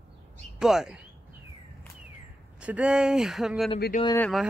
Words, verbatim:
But today I'm gonna be doing it my